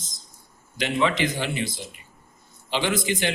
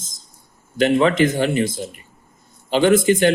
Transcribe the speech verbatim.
then what is her new salary? अगर उसकी